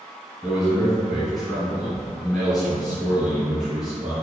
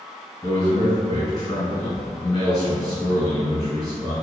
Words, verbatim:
There was an earthquake trembling, a maelstrom swirling in which we spun.